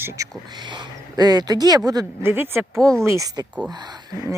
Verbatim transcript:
Тоді я буду дивитися по листику.